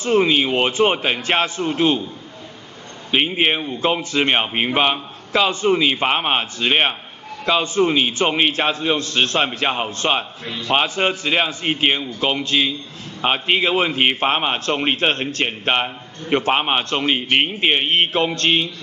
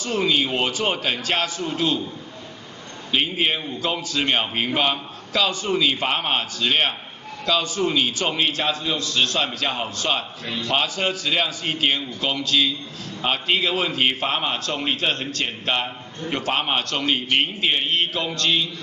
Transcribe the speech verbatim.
诉你我做等加速度 零点五公尺秒平方，告诉你砝码质量，告诉你重力，加速用十算比较好算。滑车质量是 一点五公斤。啊，第一个问题砝码重力，这很简单，有砝码重力 零点一公斤。